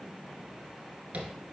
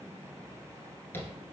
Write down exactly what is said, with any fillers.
(no speech)